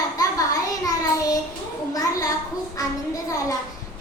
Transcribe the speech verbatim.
आता बाळ येणार आहे. कुमारला खूप आनंद झाला.